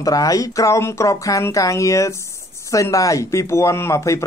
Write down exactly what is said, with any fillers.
trái crom crop khan càng nghe sen đài pi buồn mà phải